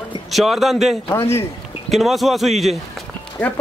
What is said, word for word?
चार दंद दे? हाँ जी। किनवा सुआ सुई जे?